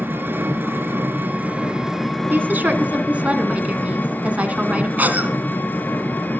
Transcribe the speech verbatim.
Please the shortness of this letter, my dear niece, as I shall write it.